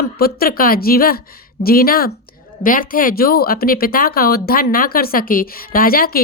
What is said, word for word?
पुत्र का जीव जीना व्यर्थ है जो अपने पिता का उद्धार ना कर सके। राजा के